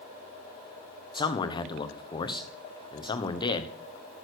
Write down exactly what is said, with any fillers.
Someone had to look, of course, and someone did.